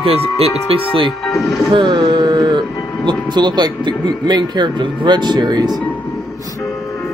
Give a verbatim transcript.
because it, it's basically her look to look like the main character of the Grudge series.